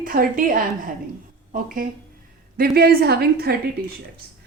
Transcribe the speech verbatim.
thirty I am having. Okay, Divya is having thirty t-shirts.